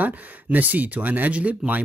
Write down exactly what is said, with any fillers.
نسيت أن أجلب my